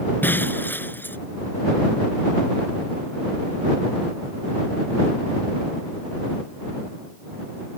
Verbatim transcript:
(no speech)